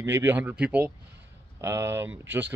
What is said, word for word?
maybe a hundred people, um, just